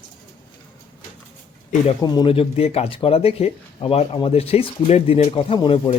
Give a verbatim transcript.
এইরকম মনোযোগ দিয়ে কাজ করা দেখে আবার আমাদের সেই স্কুলের দিনের কথা মনে পড়ে।